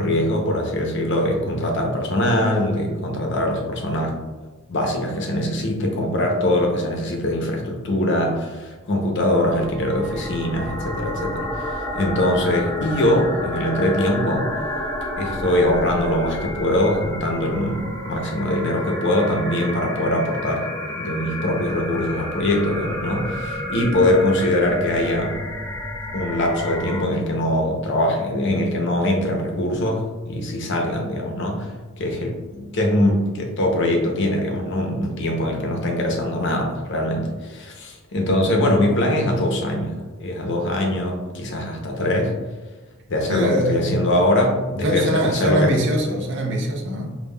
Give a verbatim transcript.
riesgo, por así decirlo, es contratar personal, eh, contratar a las personas básicas que se necesite, comprar todo lo que se necesite de infraestructura, computadoras, alquiler de oficinas, etcétera, etcétera. Entonces, y yo, en el entretiempo, estoy ahorrando lo más que puedo, juntando el máximo de dinero que puedo también para poder aportar de mis propios recursos al proyecto, ¿no? Y poder considerar que haya un lapso de tiempo en el que no trabajen, en el que no entren recursos y si salgan, digamos, ¿no? Que, que, que, es un, que todo proyecto tiene, digamos, ¿no? Un tiempo en el que no está ingresando nada realmente. Entonces, bueno, mi plan es a dos años, es a dos años, quizás hasta tres, de hacer lo que estoy haciendo ahora. De suena, suena ambicioso, suena ambicioso, ¿no?